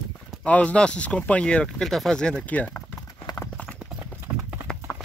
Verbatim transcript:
Olha os nossos companheiros, o que ele tá fazendo aqui, ó.